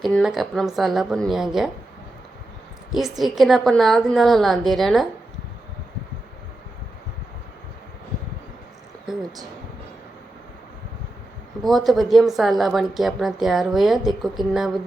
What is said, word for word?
ਕਿੰਨਾ ਕੁ ਆਪਣਾ ਮਸਾਲਾ ਭੁੰਨਿਆ ਗਿਆ। ਇਸ ਤਰੀਕੇ ਨਾਲ ਆਪਾਂ ਨਾਲ ਦੀ ਨਾਲ ਹਿਲਾਉਂਦੇ ਰਹਿਣਾ। ਬਹੁਤ ਵਧੀਆ ਮਸਾਲਾ ਬਣ ਕੇ ਆਪਣਾ ਤਿਆਰ ਹੋਇਆ। ਦੇਖੋ ਕਿੰਨਾ ਵਧੀਆ